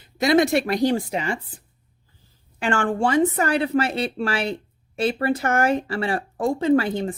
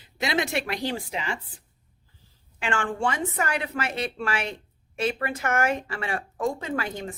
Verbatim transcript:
Then I'm going to take my hemostats, and on one side of my, my apron tie, I'm going to open my hemostat